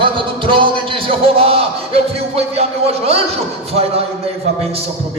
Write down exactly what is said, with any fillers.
Levanta do trono e diz: eu vou lá, eu vi, vou enviar meu anjo, vai lá e leva a bênção para o meu